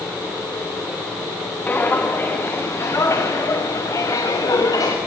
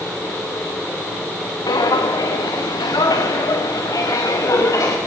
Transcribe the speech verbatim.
(no speech)